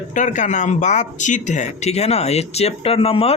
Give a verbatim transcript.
Chapter का नाम बातचीत है, ठीक है ना। ये चैप्टर नंबर